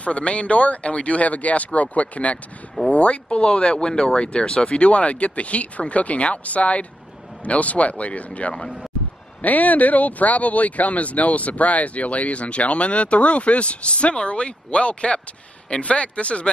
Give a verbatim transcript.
for the main door, and we do have a gas grill quick connect right below that window right there. So if you do want to get the heat from cooking outside, no sweat, ladies and gentlemen. And it'll probably come as no surprise to you, ladies and gentlemen, that the roof is similarly well kept. In fact, this has been